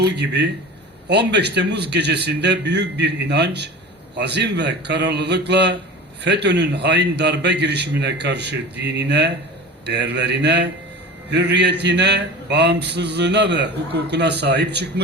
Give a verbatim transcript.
gibi on beş Temmuz gecesinde büyük bir inanç, azim ve kararlılıkla FETÖ'nün hain darbe girişimine karşı dinine, değerlerine, hürriyetine, bağımsızlığına ve hukukuna sahip çıkmış,